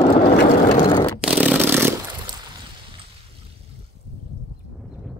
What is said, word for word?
(no speech)